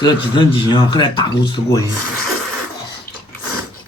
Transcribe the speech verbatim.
得了基层畸形，还来大口吃过瘾。